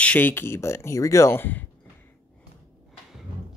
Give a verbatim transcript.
shaky, but here we go.